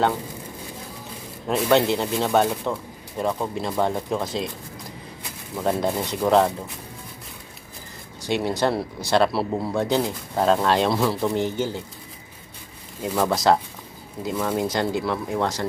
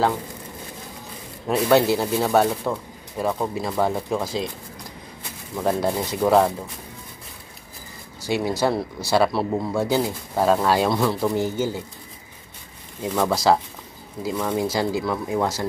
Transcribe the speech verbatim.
lang. Yung iba hindi na binabalot to, pero ako binabalot ko kasi maganda na yung sigurado. Kasi minsan ang sarap magbumba dyan eh, parang ayaw mo tumigil eh, hindi mabasa, hindi ma minsan hindi maiwasan